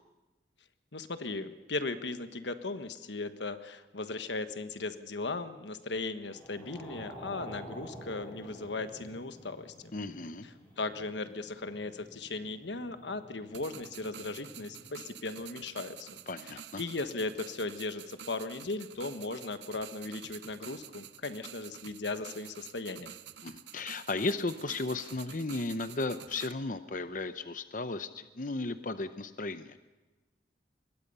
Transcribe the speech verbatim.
Ну смотри, первые признаки готовности — это возвращается интерес к делам, настроение стабильнее, а нагрузка не вызывает сильной усталости. Мгм. Также энергия сохраняется в течение дня, а тревожность и раздражительность постепенно уменьшаются. И Понятно. если это все держится пару недель, то можно аккуратно увеличивать нагрузку, конечно же, следя за своим состоянием. А если вот после восстановления иногда все равно появляется усталость, ну или падает настроение?